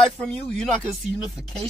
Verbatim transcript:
from you, you're not gonna see notifications.